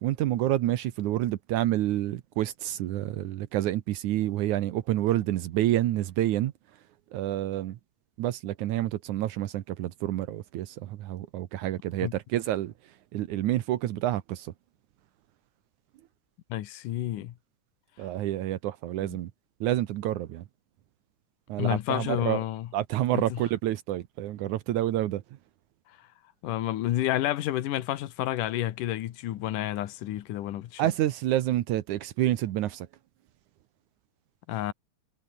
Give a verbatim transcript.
وانت مجرد ماشي في الورلد بتعمل كويستس لكذا ان بي سي، وهي يعني اوبن وورلد نسبيا نسبيا. آم، بس لكن هي ما تتصنفش مثلا كبلاتفورمر او اف بي اس او او أو كحاجه كده. هي تركيزها ال- ال- المين فوكس بتاعها القصه. اي سي. فهي هي تحفه، ولازم لازم تتجرب يعني. انا ما لعبتها ينفعش مره آه، لعبتها مره بكل بلاي ستايل، فاهم؟ جربت ده وده وده. ما- ما- يعني لعبة شبه دي ما ينفعش اتفرج عليها كده يوتيوب وانا قاعد على السرير كده وانا بتشيل. حاسس لازم تكسبيرينس بنفسك.